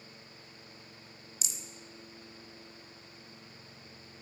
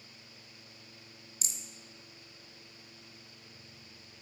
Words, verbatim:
(no speech)